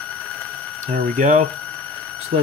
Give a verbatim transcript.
There we go.